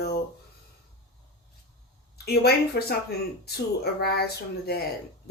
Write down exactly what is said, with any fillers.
you're waiting for something to arise from the dead.